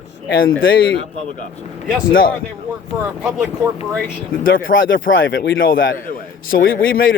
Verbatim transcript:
And okay, they... They're not public officers. Yes, they no. are. They work for a public corporation. They're, okay. pri- they're private. We know that. So we, we made a